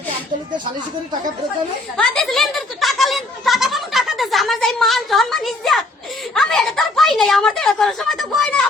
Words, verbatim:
সালিশি করে টাকা ফেরত দেন হ্যাঁ দিলেন তো টাকা লেন টাকা পাবো টাকা দেন আমার যাই মান সম্মান ইজ্জত আমি এটা তো পাই নাই আমার তো কোনো সময় তো বই না